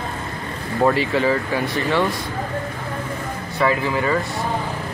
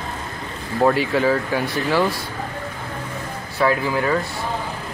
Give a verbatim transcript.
body colored turn signals, side view mirrors,